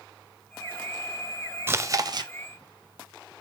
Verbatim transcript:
(no speech)